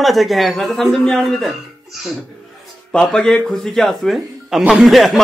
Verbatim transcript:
अच्छा क्या है समझ में नहीं आने देता पापा के खुशी के आंसू है। मम्मी